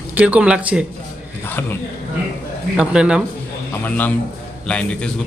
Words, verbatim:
কিরকম লাগছে? দারুণ। আপনার নাম? আমার নাম লাইন রিতেশ গুপ্ত।